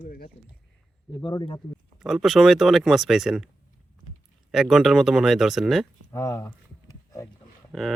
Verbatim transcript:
অল্প সময় তো অনেক মাছ পাইছেন, এক ঘন্টার মতো মনে হয় ধরছেন না? হ্যাঁ।